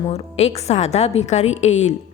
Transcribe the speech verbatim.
एक साधा भिकारी येईल